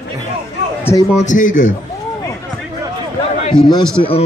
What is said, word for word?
Tay Montega. He lost to um